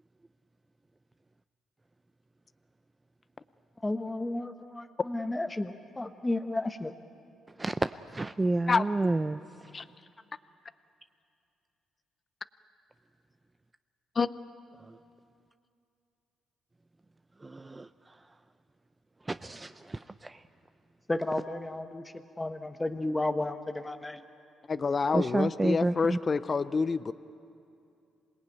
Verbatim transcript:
我我我我international, fuck me irrational. Yes. Second off, baby, I don't do shit for fun. I'm taking you out while I'm taking my name. I ain't gonna lie, I was rusty at first, playing Call of Duty, but